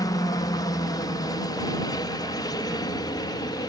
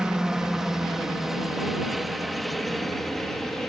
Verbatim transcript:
(no speech)